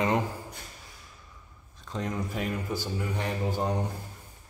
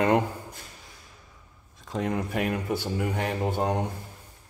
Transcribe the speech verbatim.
Clean and paint and put some new handles on them.